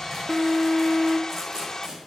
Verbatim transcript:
(no speech)